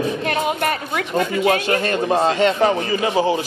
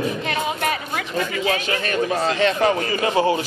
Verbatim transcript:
Head on back to Richmond, Hope you Virginia. Wash your hands about a half hour. You'll never hold a